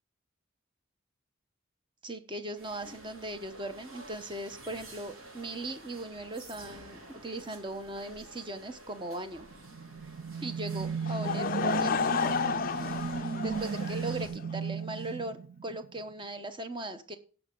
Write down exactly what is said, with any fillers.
Sí, que ellos no hacen donde ellos duermen. Entonces, por ejemplo, Mili y Buñuelo estaban utilizando uno de mis sillones como baño y llegó a oler horrible. Después de que logré quitarle el mal olor, coloqué una de las almohadas que